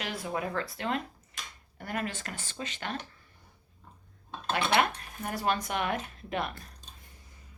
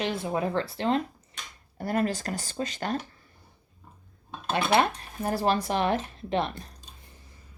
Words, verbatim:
or whatever it's doing. And then I'm just going to squish that like that, and that is one side done.